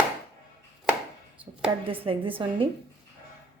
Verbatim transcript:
So cut this like this only.